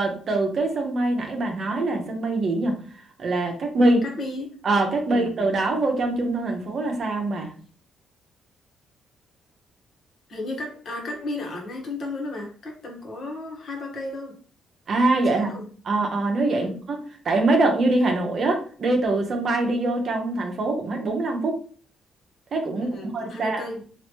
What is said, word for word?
Từ cái sân bay nãy bà nói là sân bay gì nhỉ? Là Cát Bi. Cát Bi. Ờ, Cát Bi, ừ. Từ đó vô trong trung tâm thành phố là sao không bà? Hình như Cát, à, Cát Bi là ở ngay trung tâm nữa mà, cách tầm có hai ba cây thôi. À vậy hả? Ờ, ờ, nếu vậy tại mấy đợt như đi Hà Nội á, đi từ sân bay đi vô trong thành phố cũng hết bốn mươi lăm phút. Thế cũng, cũng hơi xa.